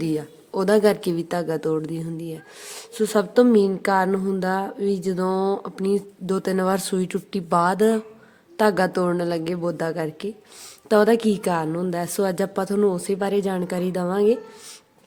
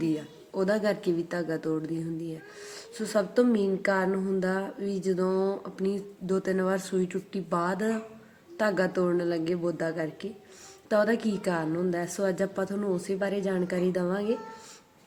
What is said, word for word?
ਦੀ ਆ, ਉਹਦਾ ਕਰਕੇ ਵੀ ਧਾਗਾ ਤੋੜਦੀ ਹੁੰਦੀ ਹੈ। ਸੋ ਸਭ ਤੋਂ ਮੇਨ ਕਾਰਨ ਹੁੰਦਾ ਵੀ ਜਦੋਂ ਆਪਣੀ ਦੋ ਤਿੰਨ ਵਾਰ ਸੂਈ ਟੁੱਟੀ ਬਾਅਦ ਧਾਗਾ ਤੋੜਨ ਲੱਗੇ ਬੋਦਾ ਕਰਕੇ, ਤਾਂ ਉਹਦਾ ਕੀ ਕਾਰਨ ਹੁੰਦਾ। ਸੋ ਅੱਜ ਆਪਾਂ ਤੁਹਾਨੂੰ ਉਸੇ ਬਾਰੇ ਜਾਣਕਾਰੀ ਦੇਵਾਂਗੇ